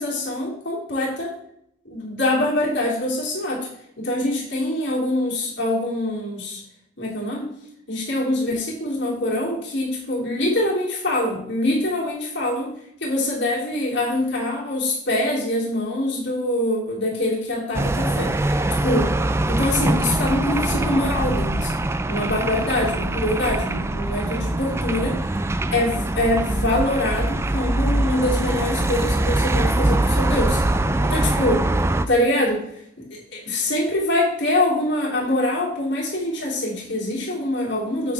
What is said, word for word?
realização completa da barbaridade do assassinato. Então a gente tem alguns, alguns, como é que é o nome? A gente tem alguns versículos no Alcorão que, tipo, literalmente falam, literalmente falam que você deve arrancar os pés e as mãos do, daquele que ataca a fé. Tipo, então assim, isso está no princípio moral deles. Uma barbaridade, uma crueldade, um método de tortura é, é valorado como uma das melhores coisas que você pode fazer com seu Deus. Então, tipo, tá ligado? Sempre vai ter alguma... A moral, por mais que a gente aceite que existe alguma, alguma